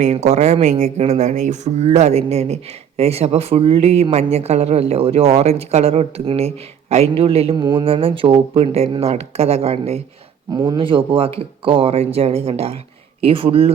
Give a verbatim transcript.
മീൻ കുറേ മേങ്ങിക്കണെന്നാണ്. ഈ ഫുള്ള് അത് തന്നെയാണ് ഗൈസ്. അപ്പോൾ ഫുള്ള് ഈ മഞ്ഞ കളറും അല്ല, ഒരു ഓറഞ്ച് കളറും എടുത്തിക്കണ്. അതിൻ്റെ ഉള്ളിൽ മൂന്നെണ്ണം ചുവപ്പ് ഉണ്ടായിരുന്നു, നടക്കതാ കാണുന്നത്. മൂന്ന് ചുവപ്പ് ബാക്കിയൊക്കെ ഓറഞ്ചാണ്. കണ്ട ഈ ഫുള്ള്